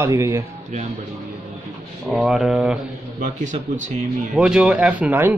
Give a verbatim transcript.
दी गई है, रैम बढ़ी हुई है और बाकी सब कुछ सेम ही है। वो जो एफ नाइन